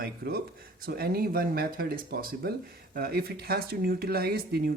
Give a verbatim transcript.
microbe. So any one method is possible. Uh, if it has to neutralize the